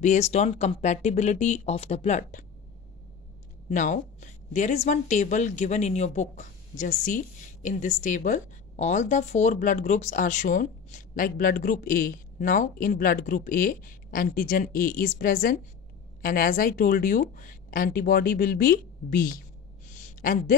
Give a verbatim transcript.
based on compatibility of the blood. Now, there is one table given in your book. Just see, in this table, all the four blood groups are shown, like blood group A. Now, in blood group A, antigen A is present, and as I told you, antibody will be B. And this